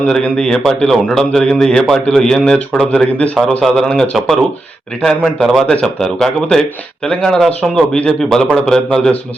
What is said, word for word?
జరిగింది, ఏ పార్టీలో ఉండడం జరిగింది, ఏ పార్టీలో ఏం నేర్చుకోవడం జరిగింది సర్వసాధారణంగా చెప్పరు, రిటైర్మెంట్ తర్వాతే చెప్తారు. కాకపోతే తెలంగాణ రాష్ట్రంలో బీజేపీ బలపడే ప్రయత్నాలు చేస్తున్న